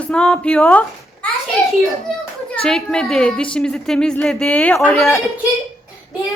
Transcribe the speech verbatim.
Ne yapıyor? Çekiyor. Çekmedi. Dişimizi temizledi. Oraya